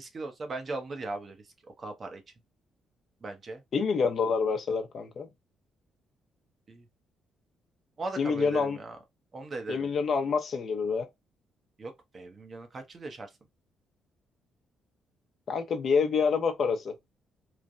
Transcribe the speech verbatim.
Riski de olsa bence alınır ya böyle risk. O kadar para için. Bence. bir milyon dolar verseler kanka. İyi. Ona da kabul ederim al... ya. Onu da ederim. bir milyonu almazsın gibi be. Yok be, bir milyonu kaç yıl yaşarsın? Kanka bir ev bir araba parası.